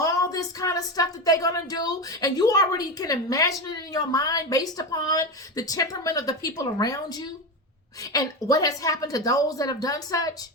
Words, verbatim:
all this kind of stuff that they're going to do, and you already can imagine it in your mind based upon the temperament of the people around you and what has happened to those that have done such.